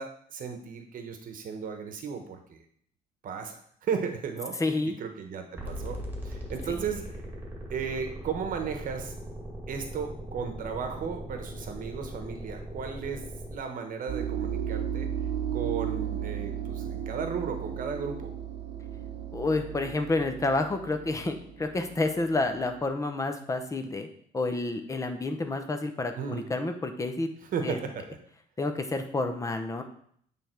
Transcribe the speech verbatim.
sentir que yo estoy siendo agresivo, porque pasa, ¿no? Y Sí, creo que ya te pasó. sí. Entonces, eh, ¿cómo manejas esto con trabajo versus amigos, familia? ¿Cuál es la manera de comunicarte con, eh, pues, en cada rubro, con cada grupo? Uy, por ejemplo, en el trabajo creo que creo que hasta esa es la la forma más fácil de o el el ambiente más fácil para Mm. comunicarme, porque ahí sí, este, tengo que ser formal, ¿no?